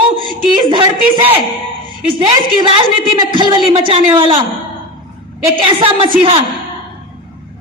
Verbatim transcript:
कि इस धरती से इस देश की राजनीति में खलबली मचाने वाला एक ऐसा मसीहा